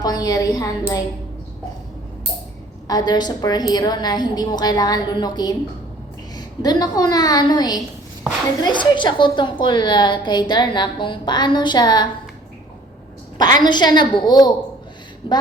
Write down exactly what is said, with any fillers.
pangyarihan like other superhero na hindi mo kailangan lunukin. Doon ako na ano eh, nag-research ako tungkol uh, kay Darna kung paano siya paano siya nabuo.